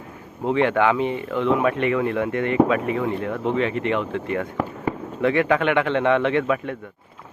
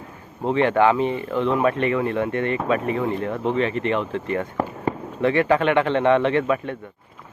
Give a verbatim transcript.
बघूया आता. आम्ही दोन बाटले घेऊन येलो आणि ते एक बाटली घेऊन येले. बघूया किती गावतात ती. असं लगेच टाकल्या टाकल्या ना लगेच बाटलेच जात.